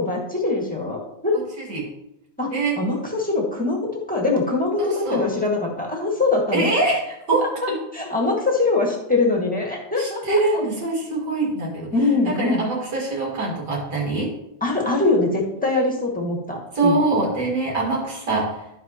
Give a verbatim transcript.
バッチリでしょ？ばっちり。あ、で天草四郎、熊本か。でも熊本そうそだっていうのは知らなかった。あ、そうだったう。えの？ー、本当に天草四郎は知ってるのにね。知ってるんで、それすごいんだけど。うんなんかね、うん。天草資料館とかあったり、あるあるよね、絶対ありそうと思った、今。そう、でね、天草